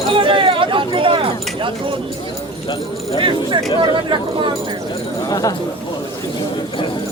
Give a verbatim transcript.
Istek var, vagy